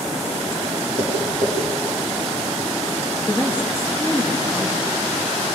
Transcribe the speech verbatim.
The rest